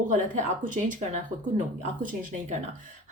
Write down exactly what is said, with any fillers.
वो गलत है, आपको चेंज करना है खुद को, नो आपको चेंज नहीं करना।